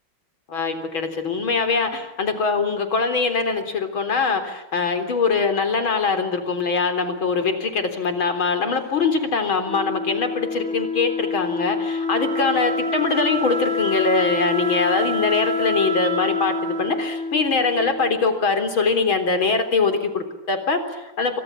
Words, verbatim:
வாய்ப்பு கிடைச்சது. உண்மையாவே அந்த கொ உங்க குழந்தை என்ன நெனச்சிருக்கும்னா, அ இது ஒரு நல்ல நாளா இருந்திருக்கும் இல்லையா? நமக்கு ஒரு வெற்றி கிடைச்ச மாரி. நாம நம்மள புரிஞ்சுக்கிட்டாங்க அம்மா. நமக்கு என்ன பிடிச்சிருக்குன்னு கேட்டுருக்காங்க. அதுக்கான திட்டமிடுதலையும் குடுத்துருக்குங்க இல்லையா நீங்க? அதாவது இந்த நேரத்துல நீ இத மாரி பாட்டு இது பண்ணு. மீதி நேரங்கள்ல படிக்க உட்காருன்னு சொல்லி நீங்க அந்த நேரத்தையும் ஒதுக்கி குடுத்தப்ப, அந்த பொ